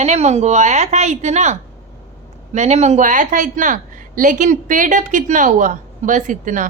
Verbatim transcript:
मैंने मंगवाया था इतना, मैंने मंगवाया था इतना, लेकिन पेड अप कितना हुआ? बस इतना।